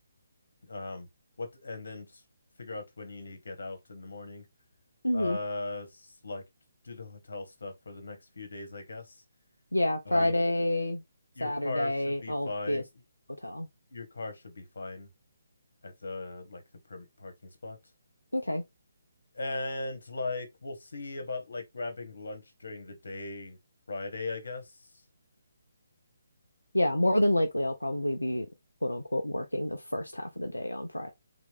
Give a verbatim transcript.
Um, what and then figure out when you need to get out in the morning. Mm-hmm. Uh, like do the hotel stuff for the next few days, I guess. Yeah, Friday, uh, your Saturday, car should be I'll fine. Be hotel. Your car should be fine at the like the permit parking spot. Okay. And like we'll see about like grabbing lunch during the day Friday, I guess. Yeah, more than likely I'll probably be quote unquote working the first half of the day on Friday.